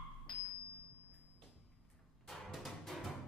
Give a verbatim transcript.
(no speech)